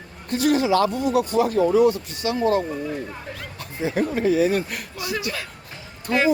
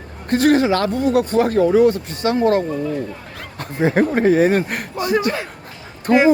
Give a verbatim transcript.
그 중에서 라부부가 구하기 어려워서 비싼 거라고. 왜 그래 얘는 진짜 도무